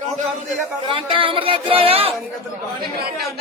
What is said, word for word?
Current ਅਮਰ ਦਾ ਇੱਧਰ ਆਇਆ।